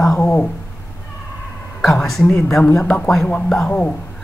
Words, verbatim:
aho kawasini damu ya bakwa hewa baho